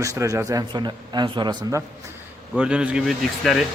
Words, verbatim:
Çalıştıracağız en son en sonrasında. Gördüğünüz gibi diskleri